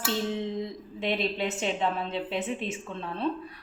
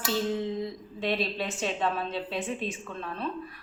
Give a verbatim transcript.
స్టీల్దే replace చేద్దామని చెప్పేసి తీసుకున్నాను.